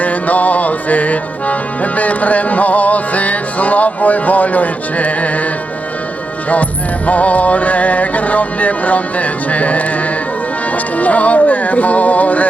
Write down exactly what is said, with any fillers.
Приносить, тобі приносить славу й волю й честь. Чорне море кров Дніпром тече, Чорне море